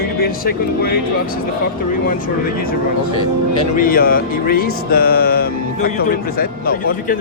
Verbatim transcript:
Will be in second way to access the factory ones or the user ones. Okay. Can we uh, erase the um, no, factory preset? No. You, you can